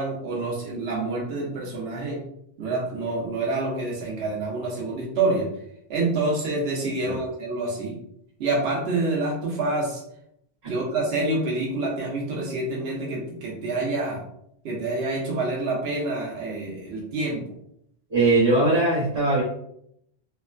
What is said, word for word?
o no, si- la muerte del personaje no era, no, no era lo que desencadenaba una segunda historia. Entonces decidieron hacerlo así. Y aparte de The Last of Us, ¿qué otra serie o película te has visto recientemente que, que te haya, que te haya hecho valer la pena eh, el tiempo? Eh, yo ahora estaba